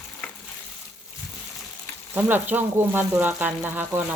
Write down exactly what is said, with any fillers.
สำหรับช่องภูมิพันธุ์ตุลากันนะคะก็น